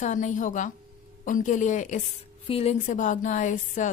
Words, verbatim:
नहीं होगा, उनके लिए इस फीलिंग से भागना, इस